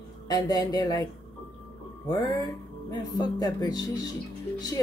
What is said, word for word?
And then they're like, word? Man, fuck that bitch. She, she, she